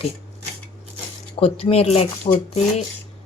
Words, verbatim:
కొత్తిమీర లేకపోతే